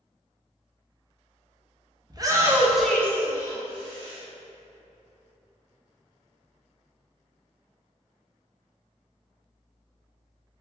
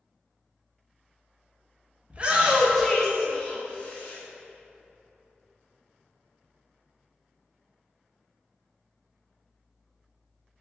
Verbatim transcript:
Oh, jeez.